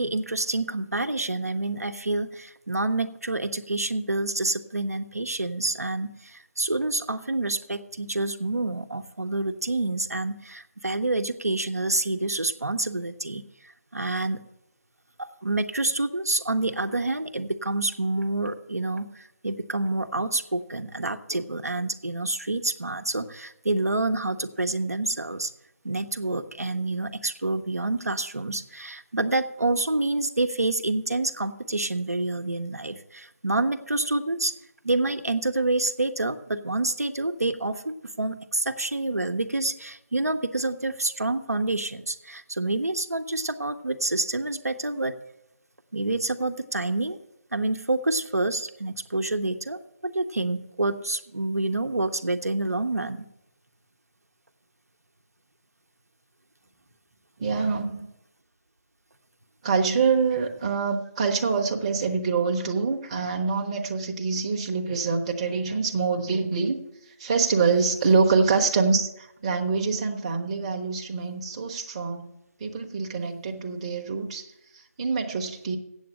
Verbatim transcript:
Interesting comparison. I mean, I feel non metro education builds discipline and patience, and students often respect teachers more or follow routines and value education as a serious responsibility. And metro students, on the other hand, it becomes more, you know, they become more outspoken, adaptable, and, you know, street smart. So they learn how to present themselves, network, and, you know, explore beyond classrooms. But that also means they face intense competition very early in life. Non-metro students, they might enter the race later, but once they do, they often perform exceptionally well because, you know, because of their strong foundations. So maybe it's not just about which system is better, but maybe it's about the timing. I mean, focus first and exposure later. What do you think? What's, you know, works better in the long run? Yeah, cultural uh, culture also plays a big role too, and non-metro cities usually preserve the traditions more deeply. Festivals, local customs, languages, and family values remain so strong. People feel connected to their roots in metro cities.